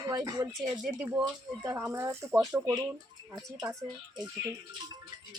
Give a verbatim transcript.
সবাই বলছে যে দিব, আমরা একটু কষ্ট করুন, আছি পাশে, এইটুকুই।